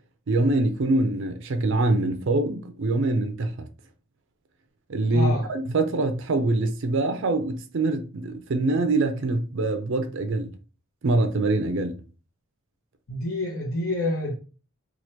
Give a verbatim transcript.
يومين يكونون شكل عام من فوق ويومين من تحت، اللي اه. بعد فترة تحول للسباحة وتستمر في النادي لكن ب- بوقت أقل، تمرن تمارين أقل. دي دي